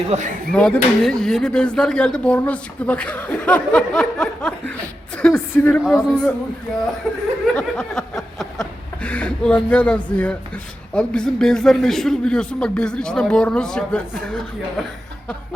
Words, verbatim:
Nadir Bey yeni bezler geldi, bornoz çıktı bak. Sinirim bozuldu. Abi soğuk ya. Ulan ne adamsın ya. Abi bizim bezler meşhur biliyorsun, bak bezin içinden abi, bornoz abi, çıktı. Soğuk ya.